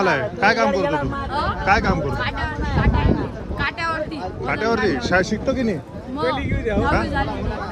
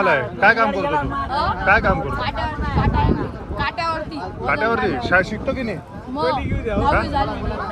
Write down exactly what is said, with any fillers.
काय काम करतो तू? काय काम करतो? काट्यावरती. काट्यावरती शाळा शिकतो की नाही?